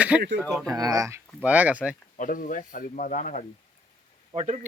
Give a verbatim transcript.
बघा कसं आहे वॉटर प्रूफ आहे खाली जाणं खाली वॉटर